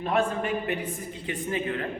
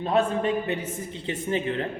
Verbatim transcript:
Şimdi Heisenberg belirsizlik ilkesine göre